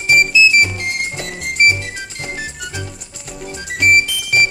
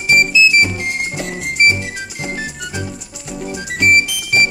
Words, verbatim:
(no speech)